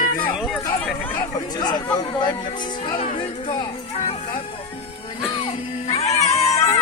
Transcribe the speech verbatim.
video.